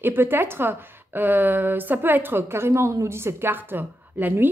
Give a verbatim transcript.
Et peut-être, euh, ça peut être carrément, nous dit cette carte, la nuit.